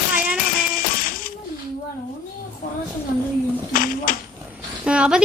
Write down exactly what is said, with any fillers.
ആയാണോ? അപ്പൊ